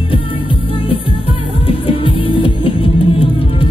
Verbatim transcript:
(no speech)